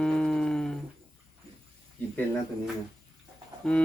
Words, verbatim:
อืมกินเป็นแล้วตัวนี้นะ